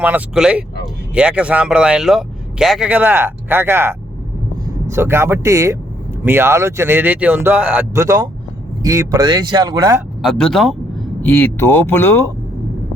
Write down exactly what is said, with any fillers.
మనస్కులై ఏక సాంప్రదాయంలో కేక కదా కాక. సో కాబట్టి మీ ఆలోచన ఏదైతే ఉందో అద్భుతం. ఈ ప్రదేశాలు కూడా అద్భుతం. ఈ తోపులు